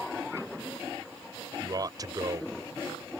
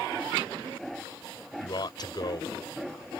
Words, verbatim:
You ought to go.